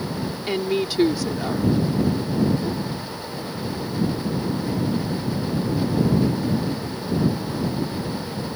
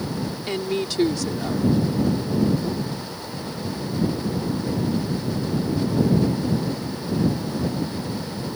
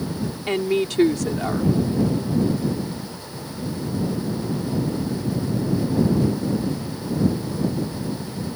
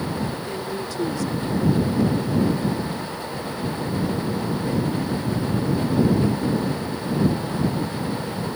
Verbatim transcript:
And me too, said Art.